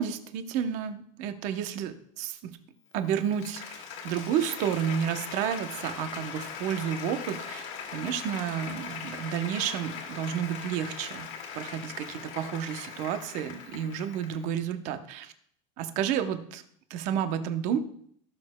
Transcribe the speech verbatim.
Действительно, это если с обернуть в другую сторону, не расстраиваться, а как бы в пользу, в опыт, конечно, в дальнейшем должно быть легче проходить какие-то похожие ситуации, и уже будет другой результат. А скажи, вот ты сама об этом думала?